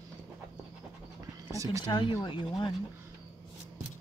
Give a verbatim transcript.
I can tell you what you won.